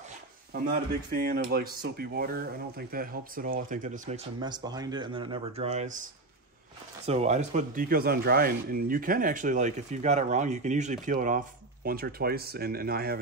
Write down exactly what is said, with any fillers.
I'm not a big fan of like soapy water. I don't think that helps at all. I think that just makes a mess behind it and then it never dries. So I just put decals on dry, and, and you can actually, like, if you got it wrong, you can usually peel it off once or twice and, and not have